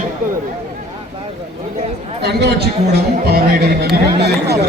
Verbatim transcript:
கண்காட்சி கூடம் பார்வையிட